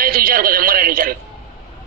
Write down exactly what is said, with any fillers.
विचार कसा मराठी विचार